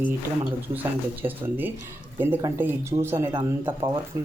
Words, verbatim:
నీట్గా మనకు జ్యూస్ అనేది వచ్చేస్తుంది. ఎందుకంటే ఈ జ్యూస్ అనేది అంత పవర్ఫుల్